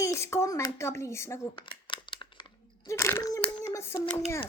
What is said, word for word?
Please comment ka please nagu. Jangan menyamanya sama